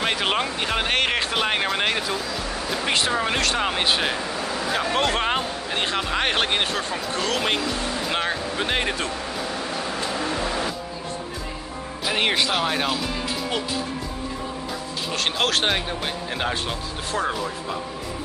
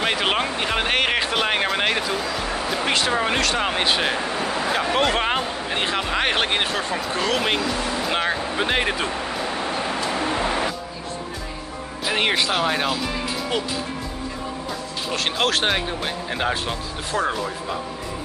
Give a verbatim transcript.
meter lang. Die gaat in één rechte lijn naar beneden toe. De piste waar we nu staan is uh, ja, bovenaan. En die gaat eigenlijk in een soort van kromming naar beneden toe. En hier staan wij dan op, zoals je in Oostenrijk noemen en Duitsland, de Vorderläufbaan.